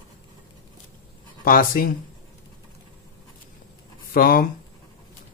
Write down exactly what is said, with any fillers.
passing from